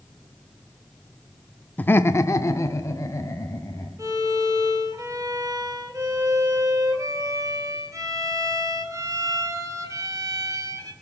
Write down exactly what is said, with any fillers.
(no speech)